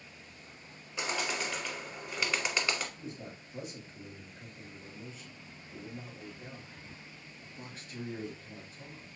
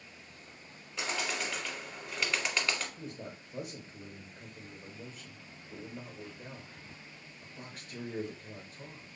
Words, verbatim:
It was not pleasant feeling accompanied by motion. It would not lay down. A fox terrier that cannot talk